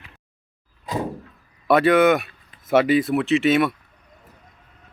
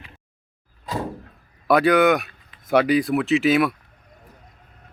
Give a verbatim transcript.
ਅੱਜ ਸਾਡੀ ਸਮੁੱਚੀ ਟੀਮ